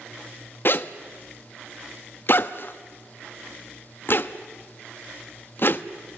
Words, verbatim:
(no speech)